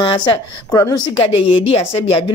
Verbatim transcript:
asa kro no sika de ye di ase bia